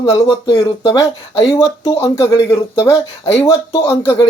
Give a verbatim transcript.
ನಲವತ್ತು ಇರುತ್ತವೆ, ಐವತ್ತು ಅಂಕಗಳಿಗಿರುತ್ತವೆ. ಐವತ್ತು ಅಂಕಗಳಿಗೆ